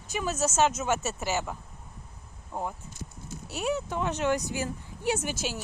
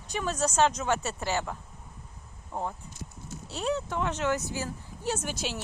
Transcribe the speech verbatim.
чимось засаджувати треба. От. І теж ось він. Є звичайні